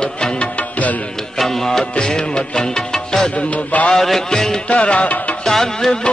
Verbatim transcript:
वतन गर्व कमाते वतन सद मुबारक तरह सद